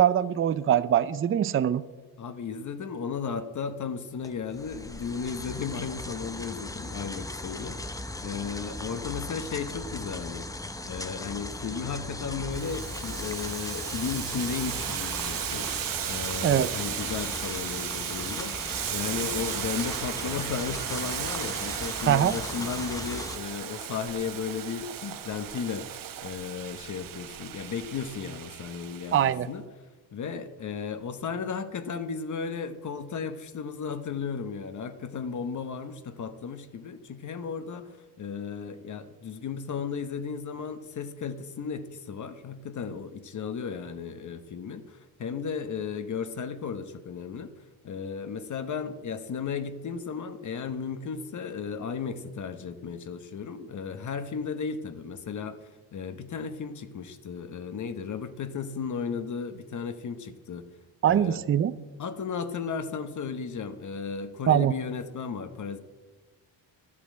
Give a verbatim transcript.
biri oydu galiba. İzledin mi sen onu? Abi izledim. Ona da hatta tam üstüne geldi. Dune'u izlediğim en kısa zamanda izledim IMAX'te. Ee, orada mesela şey çok güzeldi. Ee, hani filmi hakikaten böyle e, filmin içindeymiş gibi izliyorsun. Ee, Evet. Hani güzel bir salonda izlediğimde. Yani o bomba patlama sahnesi falan var ya. Mesela filmin Aha. başından beri e, o sahneye böyle bir beklentiyle e, şey yapıyorsun. Ya bekliyorsun yani o sahnenin gelmesini. Aynen. Ve e, o sahnede hakikaten biz böyle koltuğa yapıştığımızı hatırlıyorum yani. Hakikaten bomba varmış da patlamış gibi. Çünkü hem orada e, ya düzgün bir salonda izlediğin zaman ses kalitesinin etkisi var. Hakikaten o içine alıyor yani e, filmin. Hem de e, görsellik orada çok önemli. E, mesela ben ya sinemaya gittiğim zaman eğer mümkünse e, IMAX'i tercih etmeye çalışıyorum. E, her filmde değil tabii. Mesela ee, bir tane film çıkmıştı. Ee, neydi? Robert Pattinson'ın oynadığı bir tane film çıktı. Ee, Hangisiydi? Adını hatırlarsam söyleyeceğim. Ee, Koreli bir Tamam. yönetmen var. Parazit